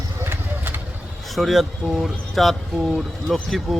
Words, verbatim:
Shariatpur, Chandpur, Lakshmipur.